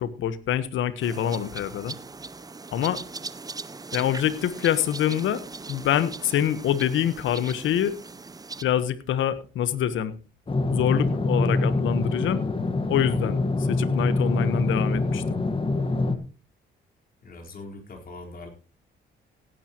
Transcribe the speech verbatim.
Çok boş. Ben hiçbir zaman keyif alamadım PvP'den. Ama yani objektif kıyasladığımda ben senin o dediğin karmaşayı birazcık daha nasıl desem zorluk olarak adlandıracağım. O yüzden seçip Night Online'dan devam etmiştim. Biraz zorlukla falan da